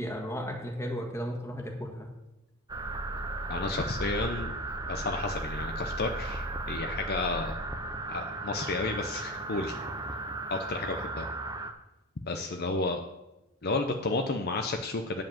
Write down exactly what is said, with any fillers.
في انواع اكل حلوه كده ممكن الواحد ياكلها. انا شخصيا بس على حسب يعني كفطار هي حاجه مصري قوي بس قول اكتر حاجه بحبها. بس اللي هو اللي هو اللي بالطماطم مع الشكشوكه ده